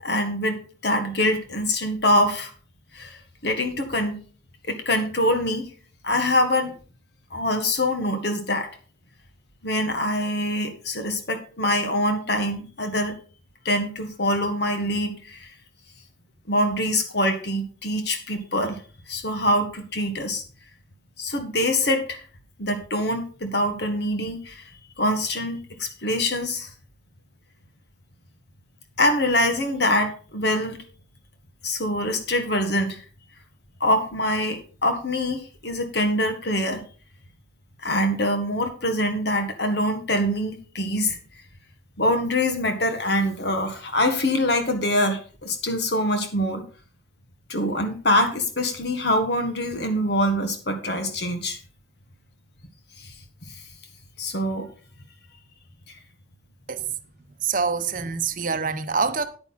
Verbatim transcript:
and with that guilt instant of letting to con- it control me. I haven't also noticed that when I s- respect my own time, other tend to follow my lead. Boundaries quality teach people so how to treat us. So they set the tone without a needing constant explanations. I'm realizing that well so rested version of my of me is a kinder clear and uh, more present that alone tell me these boundaries matter and uh, I feel like there is still so much more to unpack, especially how boundaries involve us but tries change. So So, since we are running out of